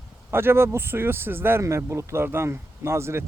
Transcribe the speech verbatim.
Acaba bu suyu sizler mi bulutlardan nazil ettiniz?